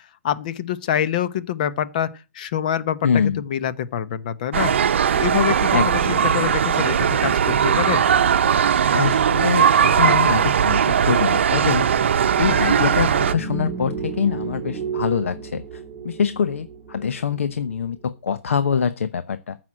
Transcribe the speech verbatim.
আপনি কিন্তু চাইলেও কিন্তু ব্যাপারটা সময়ের ব্যাপারটা হুম, কিন্তু মিলাতে পারবেন না, তাই না? এভাবে কি কখনো একদম। চিন্তা করে দেখেছেন এটা কি কাজ করতে পারে? আসলে হ্যাঁ, আমি চেষ্টা করি। তবে এই আপনার কথা শোনার পর থেকেই না আমার বেশ ভালো লাগছে। বিশেষ করে তাদের সঙ্গে যে নিয়মিত কথা বলার যে ব্যাপারটা,